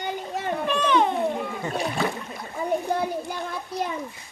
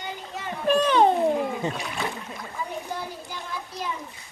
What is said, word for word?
Jali yan. Jali lang at yan.